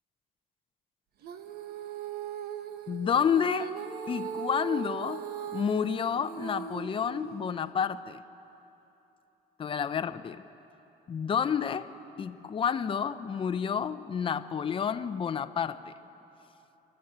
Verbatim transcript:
¿Dónde y cuándo murió Napoleón Bonaparte? Te voy a, la voy a repetir. ¿Dónde y cuándo murió Napoleón Bonaparte?